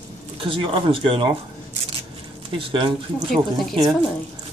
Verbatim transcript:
because your oven's going off, he's going, people, well, people talking. Think it's yeah. funny.